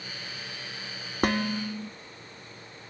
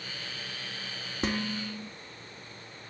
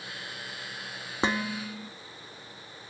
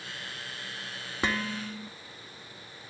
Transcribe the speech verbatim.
(no speech)